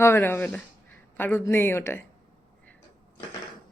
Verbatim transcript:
হবে না হবে না, পারদ নেই ওটায়।